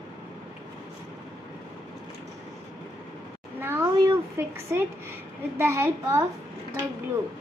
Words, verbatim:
Now you fix it with the help of the glue.